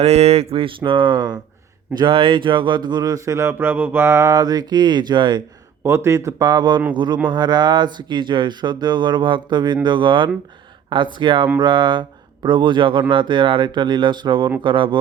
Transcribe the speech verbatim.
হরে কৃষ্ণ। জয় জগৎগুরু শিল প্রভুপাদ কি জয়। পতিত পাবন গুরু মহারাজ কি জয়। সদ্যগর ভক্তবৃন্দগণ, আজকে আমরা প্রভু জগন্নাথের আরেকটা লীলা শ্রবণ করাবো।